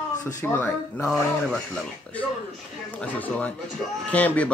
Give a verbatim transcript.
So she be like, no, it ain't about the love. I said, so like, it can't be about